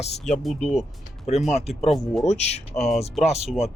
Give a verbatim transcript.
Я буду приймати праворуч, збрасувати